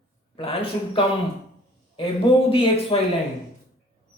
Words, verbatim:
Plant should come above the X Y line.